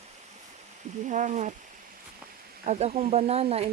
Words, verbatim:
Gihangat. Ag akong banana